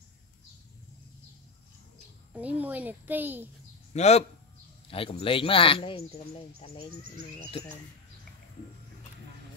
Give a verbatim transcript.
นี้มวยเนี่ยตีเงือบไอ้cầm lên mới ha cầm lên cầm lên cầm lên